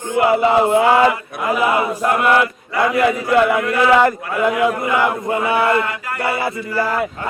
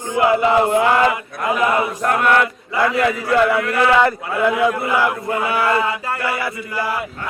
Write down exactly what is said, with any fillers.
Allahu ahad, Allahu samad, lam yalid wa lam yulad, wa lam yakul lahu kufuwan ahad.